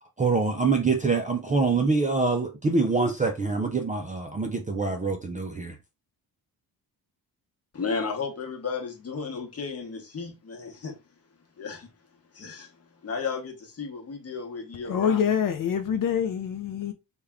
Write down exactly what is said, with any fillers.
Hold on, I'm gonna get to that. Um, hold on, let me uh give me one second here. I'm gonna get my uh I'm gonna get to where I wrote the note here. Man, I hope everybody's doing okay in this heat, man. Yeah. Now y'all get to see what we deal with year round. Oh yeah, every day.